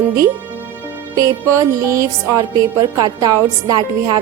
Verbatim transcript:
the paper leaves or paper cutouts that we have